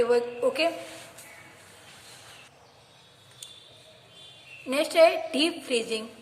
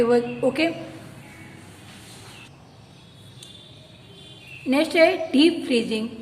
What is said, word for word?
Okay, next है deep freezing.